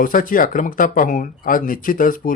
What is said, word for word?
पावसाची आक्रमकता पाहून आज निश्चितच पूर